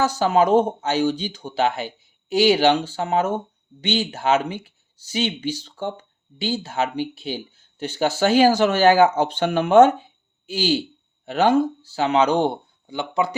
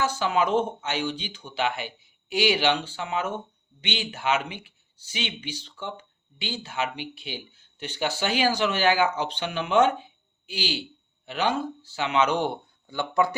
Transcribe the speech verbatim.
समारोह आयोजित होता है? ए रंग समारोह, बी धार्मिक, सी विश्व कप, डी धार्मिक खेल। तो इसका सही आंसर हो जाएगा ऑप्शन नंबर ए रंग समारोह। मतलब प्रत्येक